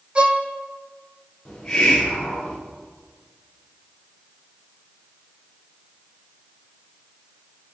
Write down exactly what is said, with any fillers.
(no speech)